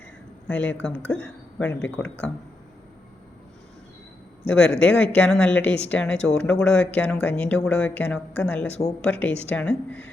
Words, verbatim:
അതിലേക്ക് നമുക്ക് വിളമ്പി കൊടുക്കാം. ഇത് വെറുതെ കഴിക്കാനും നല്ല ടേസ്റ്റാണ്, ചോറിൻ്റെ കൂടെ കഴിക്കാനും കഞ്ഞിൻ്റെ കൂടെ കഴിക്കാനും ഒക്കെ നല്ല സൂപ്പർ ടേസ്റ്റാണ്.